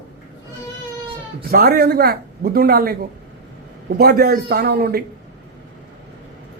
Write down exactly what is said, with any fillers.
Sorry ఎందుకు బుద్ధి ఉండాలి నీకు ఉపాధ్యాయుడి స్థానంలో ఉండి?